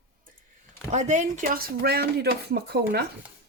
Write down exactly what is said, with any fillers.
I then just rounded off my corner